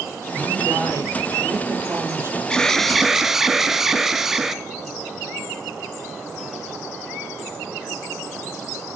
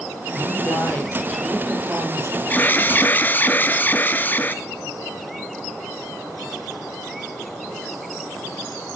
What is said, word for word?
Right. Different ones.